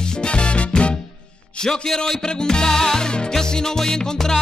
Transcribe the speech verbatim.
Yo quiero hoy preguntar que si no voy a encontrar